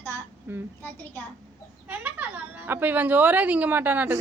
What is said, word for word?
கத்திரிக்காய். அப்ப இவன் ஜோரே திங்க மாட்டான்.